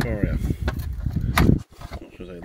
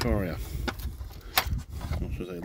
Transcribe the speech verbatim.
Victoria.